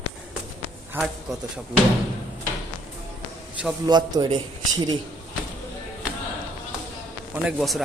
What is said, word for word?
হাট কত সব লোয়া, সব লোয়ার তৈরি সিঁড়ি, অনেক বছর